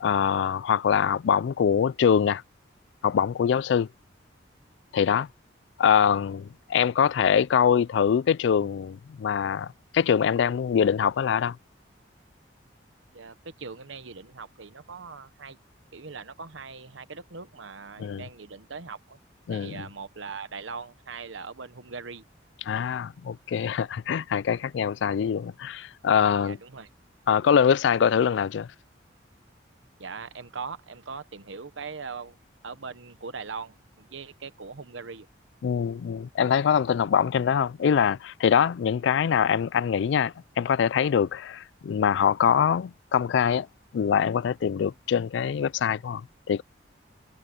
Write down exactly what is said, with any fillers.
ờ, hoặc là học bổng của trường nè, học bổng của giáo sư. Thì đó, ờ, em có thể coi thử cái trường mà cái trường mà em đang dự định học đó là ở đâu. Dạ, cái trường em đang dự định học thì nó có hai kiểu như là nó có hai hai cái đất nước mà ừ. em đang dự định tới học. Thì ừ. một là Đài Loan, hai là ở bên Hungary. À, ok. Hai cái khác nhau xa ví dụ. Ờ, dạ, đúng rồi. À, có lên website coi thử lần nào chưa? Dạ em có, em có tìm hiểu cái ở bên của Đài Loan với cái của Hungary. Ừ, ừ. Em thấy có thông tin học bổng trên đó không? Ý là thì đó, những cái nào em anh nghĩ nha, em có thể thấy được mà họ có công khai á, là em có thể tìm được trên cái website của họ. Thì